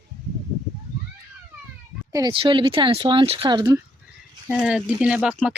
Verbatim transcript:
Evet, şöyle bir tane soğan çıkardım. Ee, dibine bakmak